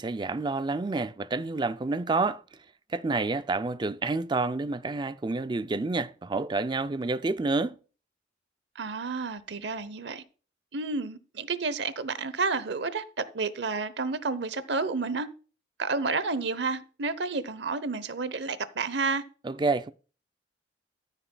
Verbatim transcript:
sẽ giảm lo lắng nè và tránh hiểu lầm không đáng có. Cách này á, tạo môi trường an toàn để mà cả hai cùng nhau điều chỉnh nha và hỗ trợ nhau khi mà giao tiếp nữa. À, thì ra là như vậy. Ừm, những cái chia sẻ của bạn khá là hữu ích á, đặc biệt là trong cái công việc sắp tới của mình á. Cảm ơn bạn rất là nhiều ha. Nếu có gì cần hỏi thì mình sẽ quay trở lại gặp bạn ha. Ok, không